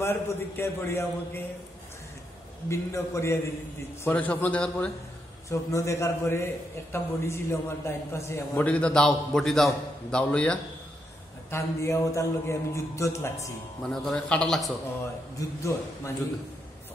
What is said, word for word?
আমার প্রতীক্ষায় পড়ে আমাকে ভিন্ন করিয়া দিচ্ছি। পরে স্বপ্ন দেখার পরে স্বপ্ন দেখার পরে একটা বডি ছিল আমার ডাইন পাশে, বডি কিটা দাও বডি দাও দাও লইয়া টান দিয়াও তার লগে আমি যুদ্ধত লাগছি, মানে তোর কাটা লাগছো যুদ্ধ মানে